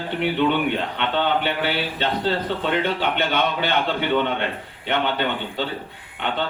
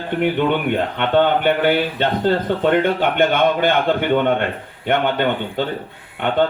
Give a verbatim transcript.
तुम्ही जोडून घ्या. आता आपल्याकडे जास्तीत जास्त पर्यटक आपल्या गावाकडे आकर्षित होणार आहे या माध्यमातून. तर आता